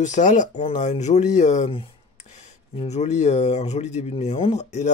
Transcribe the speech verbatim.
Salle, on a une jolie, euh, une jolie, euh, un joli début de méandre. Et là,